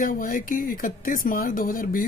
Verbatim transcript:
क्या हुआ है कि इकतीस मार्च दो हज़ार बीस